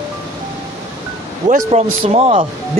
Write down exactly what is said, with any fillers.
West from small.